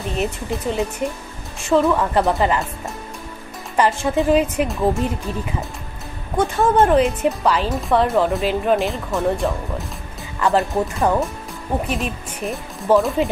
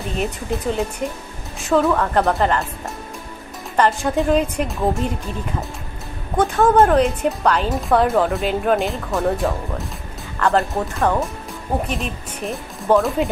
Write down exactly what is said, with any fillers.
দিয়ে ছুটে চলেছে সরু আঁকাবাঁকা রাস্তা, তার সাথে রয়েছে গভীর গিরিখাত, কোথাও বা রয়েছে পাইন ফার রডোডেনড্রনের ঘন জঙ্গল, আবার কোথাও উঁকি দিচ্ছে বরফে